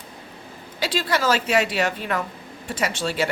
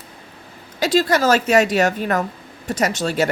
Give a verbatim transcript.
I do kind of like the idea of, you know, potentially getting